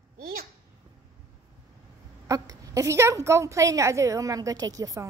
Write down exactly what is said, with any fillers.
No. Okay. If you don't go and play in the other room, I'm gonna take your phone.